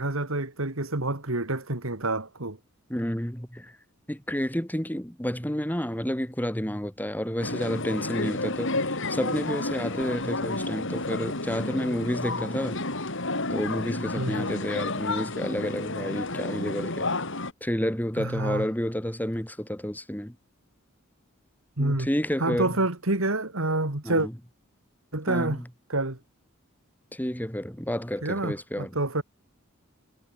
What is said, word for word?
देखा जाए तो एक तरीके से बहुत क्रिएटिव थिंकिंग था आपको। हम्म। एक क्रिएटिव थिंकिंग बचपन में ना, मतलब कि खुला दिमाग होता है और वैसे ज़्यादा टेंशन नहीं होता, तो सपने भी वैसे आते रहते थे उस टाइम। तो फिर ज़्यादातर मैं मूवीज़ देखता था, तो मूवीज़ के सपने आते थे यार। मूवीज़ के अलग अलग भाई क्या ही लेवल के, थ्रिलर भी होता था, हॉरर हाँ। भी होता था, सब मिक्स होता था उसी में। हम्म। ठीक है हाँ तो फिर। फिर ठीक है, अ, हाँ। चलते हैं हाँ। कल। ठीक है फिर बात ठीक करते है हैं ना। फिर इस पे और। तो फिर